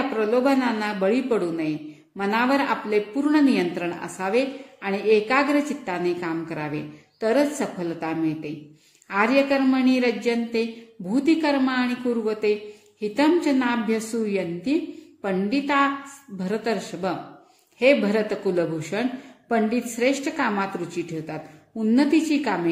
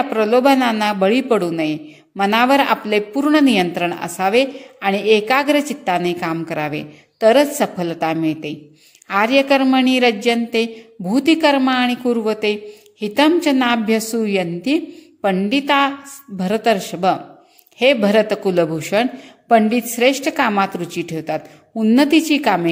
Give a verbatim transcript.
प्रलोभनांना बळी पडू नये. मनावर आपले पूर्ण नियंत्रण असावे आणि एकाग्र चित्ताने काम करावे, तरच सफलता मिळते. आर्यकर्मणी रज्यन्ते भूतिकर्माणि कुर्वते हितं च नाभ्यसूयन्ति पंडिता भरतर्षभ. हे भरत कुलभूषण, पंडित श्रेष्ठ कामात रुची ठेवतात, उन्नतीची कामे